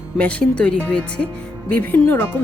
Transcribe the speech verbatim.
machine তৈরি হয়েছে বিভিন্ন রকম